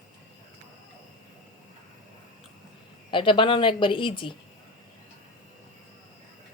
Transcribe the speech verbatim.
এটা বানানো একবার ইজি।